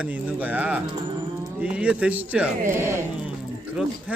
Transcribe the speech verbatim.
있는 거야. 이해 되시죠? 네. 음, 그렇다.